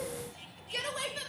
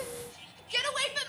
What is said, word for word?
Get away from